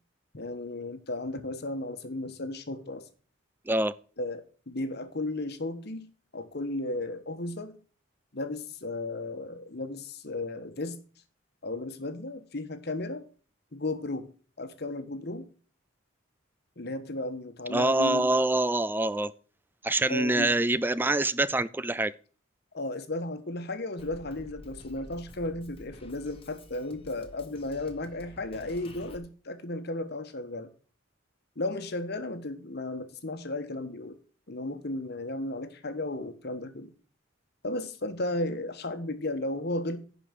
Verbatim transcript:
يعني انت عندك مثلا على سبيل المثال الشرطة مثلا، اه. آه، بيبقى كل شرطي او كل اوفيسر لابس آه، لابس آه، فيست او لابس بدله فيها كاميرا جو برو. عارف كاميرا جو برو اللي هي بتبقى اه متعلقه اه بيه؟ اه اه اه اه عشان هو آه، بي يبقى معاه اثبات عن كل حاجه. اه اثبات على كل حاجه واثبات عليه ذات نفسه. ما ينفعش الكاميرا دي تتقفل، لازم حتى يعني انت قبل ما يعمل معاك اي حاجه اي اجراء لازم تتاكد ان الكاميرا بتاعته شغاله. لو مش شغاله ما, ت... ما... ما تسمعش لاي كلام بيقوله، ان هو ممكن يعمل عليك حاجه والكلام ده كله. فبس فانت حقك بتجاب لو هو غلط.